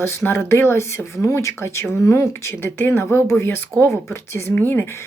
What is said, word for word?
Народилась внучка, чи внук, чи дитина, ви обов'язково про ці зміни